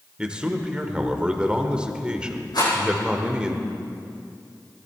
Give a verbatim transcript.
It soon appeared, however, that on this occasion he had not any in